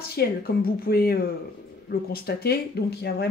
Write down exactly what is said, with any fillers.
partielle, comme vous pouvez euh, le constater. Donc il y a vraiment